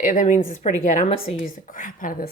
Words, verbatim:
that means it's pretty good. I must have used the crap out of this